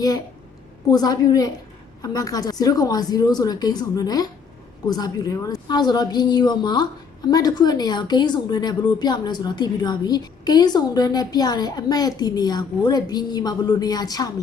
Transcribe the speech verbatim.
ရဲ့ကိုစားပြုတဲ့အမှတ်ကじゃ zero comma zero ဆိုတဲ့ကိန်းစုံတွင်နဲ့ကိုစားပြုတယ်ပေါ့နော်။အဲဆိုတော့ပြင်ကြီးပေါ်မှာအမှတ်တစ်ခုရဲ့နေရာကိုကိန်းစုံတွင်နဲ့ဘယ်လိုပြမလဲဆိုတော့သိပြီးသွားပြီ။ကိန်းစုံတွင်နဲ့ပြတဲ့အမှတ်ရဲ့ဒီနေရာကိုတဲ့ပြင်ကြီးမှာဘယ်လိုနေရာချမလဲ